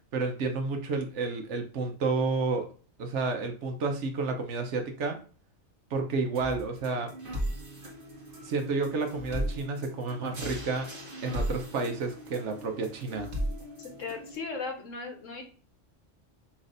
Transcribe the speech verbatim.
pero entiendo mucho el, el, el punto, o sea, el punto así con la comida asiática, porque igual, o sea, siento yo que la comida china se come más rica en otros países que en la propia China. Sí, ¿verdad? No, no hay